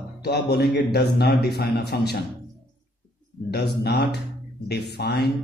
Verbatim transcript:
तो आप बोलेंगे does not define a function, does not define